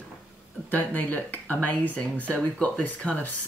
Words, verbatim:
Don't they look amazing? So we've got this kind of